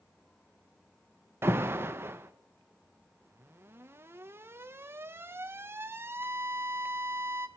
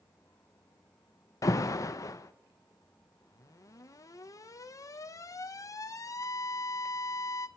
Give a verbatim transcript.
(no speech)